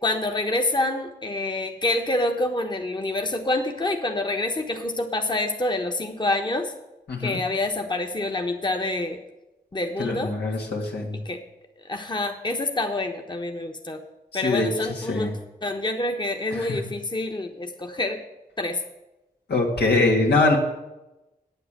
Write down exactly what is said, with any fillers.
cuando regresan, eh, que él quedó como en el universo cuántico y cuando regrese que justo pasa esto de los cinco años, que Ujú. había desaparecido la mitad de, del El mundo universo, sí. y que, ajá, eso está bueno, también me gustó. Sí, Pero de bueno, hecho, son un sí. montón. Yo creo que es muy difícil escoger tres. Ok, no,